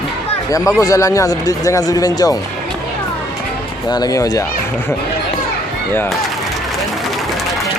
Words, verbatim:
Yang bagus jalannya, seperti jangan seperti bencong. Nah, lagi aja. Ya.